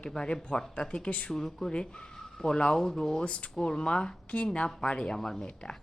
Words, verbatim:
একেবারে ভর্তা থেকে শুরু করে পোলাও, রোস্ট, কোরমা কি না পারে আমার মেয়েটা।